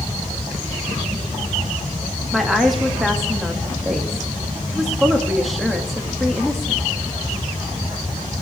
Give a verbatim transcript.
My eyes were fastened on her face. It was full of reassurance, of free innocence.